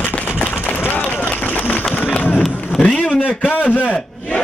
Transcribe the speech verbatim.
Рівне каже!